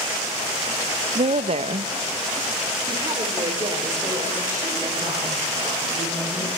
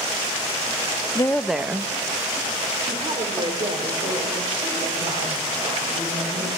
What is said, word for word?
There, there.